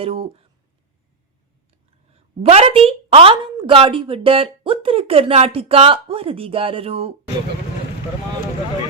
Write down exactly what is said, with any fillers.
ವರದಿ ಆನಂದ್ ಗಾಡಿವಡ್ಡರ್, ಉತ್ತರ ಕರ್ನಾಟಕ ವರದಿಗಾರರು.